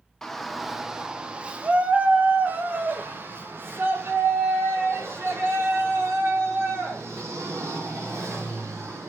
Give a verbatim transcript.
(no speech)